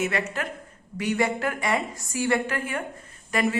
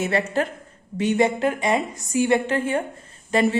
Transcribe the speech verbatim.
A vector, B vector and C vector here. Then we